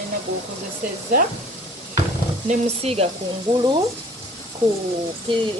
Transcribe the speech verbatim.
nagokozesezza ne musiiga kungulu ku